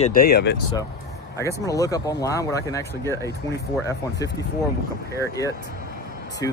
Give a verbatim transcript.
a day of it. So I guess I'm gonna look up online what I can actually get a twenty-four F one fifty for, and we'll compare it